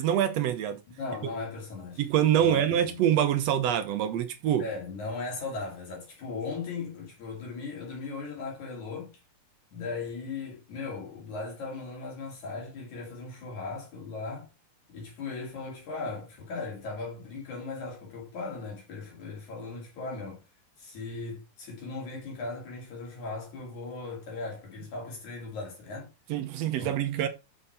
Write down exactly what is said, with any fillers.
não é também, tá ligado? Não, não é E personagem. quando não é, não é tipo um bagulho saudável, é um bagulho tipo. É, não é saudável, exato. Tipo, ontem, eu, tipo, eu dormi, eu dormi hoje lá com o Elô, daí, meu, o Blas tava mandando umas mensagens que ele queria fazer um churrasco lá, e, tipo, ele falou, tipo, ah, tipo, cara, ele tava brincando, mas ela ficou preocupada, né? Tipo, ele, ele falando, tipo, ah, meu, se, se tu não vem aqui em casa pra gente fazer um churrasco, eu vou, tá ligado? Tipo, aqueles papos estranhos do Blas, tá ligado? Sim, tipo assim, que ele tá brincando.